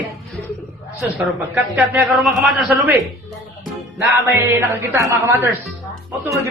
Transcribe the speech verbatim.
Sus, karon pagkat-kat niya karon mga kamaters sa lubi. Na may nakakita mga kamaters. Moto